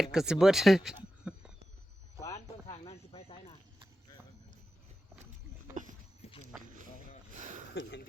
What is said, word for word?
ก็สิเบิดหวานต้นทางนั้นสิไปไสน่ะ